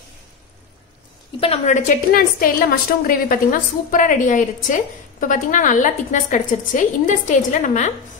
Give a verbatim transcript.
இப்போ நம்மளோட செட்டிநாடு ஸ்டைல்ல மஷ்ரூம் கிரேவி பாத்தீங்கன்னா சூப்பரா ரெடி ஆயிருச்சு. இப்போ பாத்தீங்கன்னா நல்லா திக்னஸ் கிடைச்சிருச்சு. இந்த ஸ்டேஜ்ல நம்ம